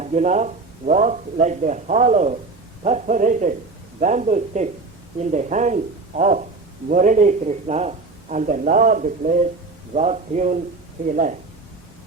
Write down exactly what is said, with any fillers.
Arjuna was like the hollow, perforated bamboo stick in the hands of Murali Krishna, and the Lord plays what tune he likes.